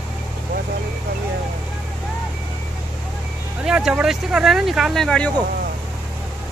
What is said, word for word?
अरे यार जबरदस्ती कर रहे हैं ना, निकाल रहे हैं गाड़ियों को।